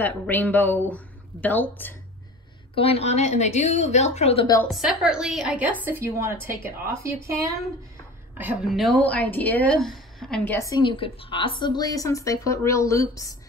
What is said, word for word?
that rainbow belt going on it, and they do Velcro the belt separately. I guess if you want to take it off, you can. I have no idea. I'm guessing you could possibly, since they put real loops